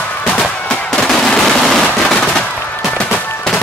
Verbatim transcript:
(no speech)